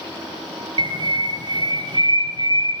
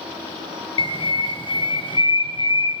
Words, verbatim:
(no speech)